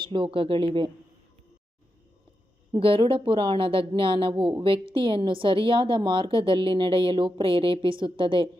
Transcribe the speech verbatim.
ಶ್ಲೋಕಗಳಿವೆ. ಗರುಡ ಪುರಾಣದ ಜ್ಞಾನವು ವ್ಯಕ್ತಿಯನ್ನು ಸರಿಯಾದ ಮಾರ್ಗದಲ್ಲಿ ನಡೆಯಲು ಪ್ರೇರೇಪಿಸುತ್ತದೆ.